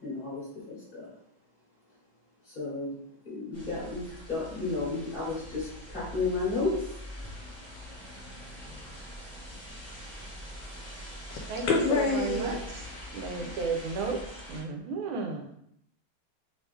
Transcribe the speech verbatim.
and all this different stuff. So we got, we thought, you know, I was just copying my notes. Thank you very much. Let me take notes. Mm-hmm.